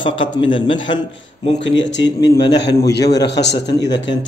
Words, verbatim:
فقط من المنحل، ممكن يأتي من مناحل مجاورة خاصة إذا كانت